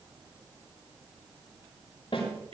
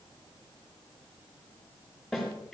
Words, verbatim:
(no speech)